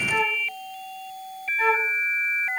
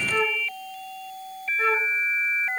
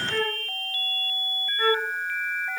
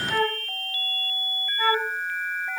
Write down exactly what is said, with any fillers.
(no speech)